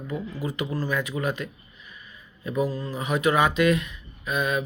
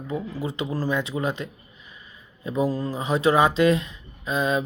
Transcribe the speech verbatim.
গুরুত্বপূর্ণ ম্যাচগুলোতে এবং হয়তো রাতে